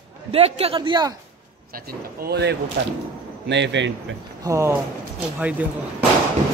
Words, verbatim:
देख क्या कर दिया सचिन का, वो देख ऊपर नए पेंट पे। हाँ ओ भाई देखो